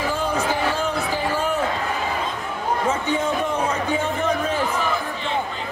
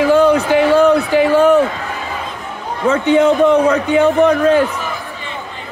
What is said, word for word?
low, stay low, stay low. Work the elbow, work the elbow and wrist.